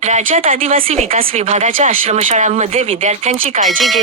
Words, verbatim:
राज्यात आदिवासी विकास विभागाच्या आश्रमशाळांमध्ये विद्यार्थ्यांची काळजी घेत